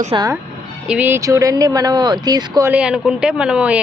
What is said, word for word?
ఇవి చూడండి, మనం తీసుకోవాలి అనుకుంటే మనం